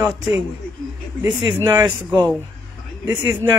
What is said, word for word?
Nothing. This is Nurse Go. This is Nurse